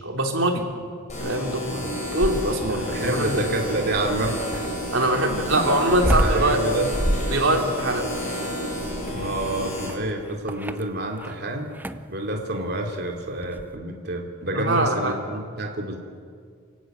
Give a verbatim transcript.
بصمجي، فاهم؟ دكتور بصمجي. بحب الدكاترة دي على فكرة. أنا بحب، لا عموما ساعات بيغير بيغير في امتحانات. اه زي فيصل نزل معاه امتحان بيقول لي لسه ما غيرش غير سؤال في الميد تيرم، ده كان نفس الامتحان بتاعكم